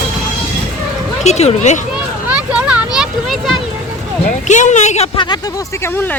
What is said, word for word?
কি চড়বে? কেউ নাই, ফাঁকাতে বসতে কেমন লাগে?